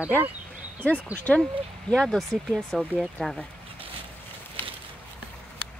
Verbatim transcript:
W związku z czym ja dosypię sobie trawę.